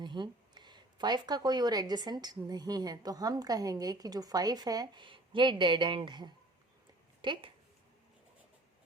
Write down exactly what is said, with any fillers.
नहीं, फाइव का कोई और एडजेसेंट नहीं है, तो हम कहेंगे कि जो फाइव है ये डेड एंड है। ठीक,